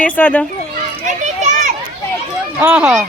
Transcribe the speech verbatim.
બેસવા દો. ઓહો